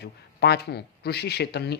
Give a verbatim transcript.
પાંચમું કૃષિ ક્ષેત્રની